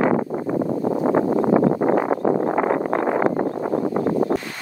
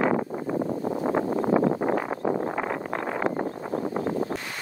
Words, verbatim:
(no speech)